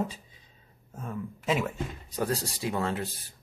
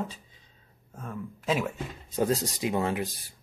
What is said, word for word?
Um, anyway, so this is Steve Allendra's